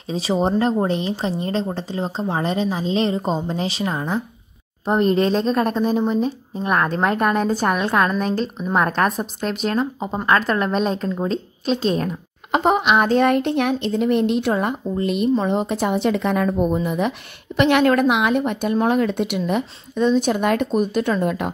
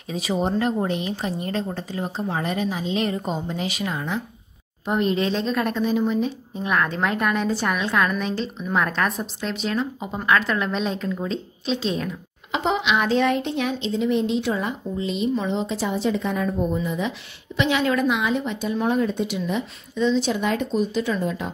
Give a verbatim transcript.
ഇത് ചോറിൻ്റെ കൂടെയും കഞ്ഞിയുടെ കൂട്ടത്തിലുമൊക്കെ വളരെ നല്ലൊരു കോമ്പിനേഷനാണ്. അപ്പോൾ വീഡിയോയിലേക്ക് കടക്കുന്നതിന് മുന്നേ നിങ്ങൾ ആദ്യമായിട്ടാണ് എൻ്റെ ചാനൽ കാണുന്നതെങ്കിൽ ഒന്ന് മറക്കാതെ സബ്സ്ക്രൈബ് ചെയ്യണം. ഒപ്പം അടുത്തുള്ള ബെൽ ഐക്കൺ കൂടി ക്ലിക്ക് ചെയ്യണം. അപ്പോൾ ആദ്യമായിട്ട് ഞാൻ ഇതിന് വേണ്ടിയിട്ടുള്ള ഉള്ളിയും മുളകൊക്കെ ചതച്ചെടുക്കാനാണ് പോകുന്നത്. ഇപ്പോൾ ഞാനിവിടെ നാല് വറ്റൽമുളക് എടുത്തിട്ടുണ്ട്. ഇതൊന്ന് ചെറുതായിട്ട് കുതിർത്തിട്ടുണ്ട് കേട്ടോ.